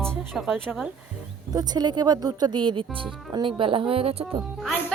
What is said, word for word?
সকাল সকাল। তো ছেলেকে এবার দুধটা দিয়ে দিচ্ছি, অনেক বেলা হয়ে গেছে তো।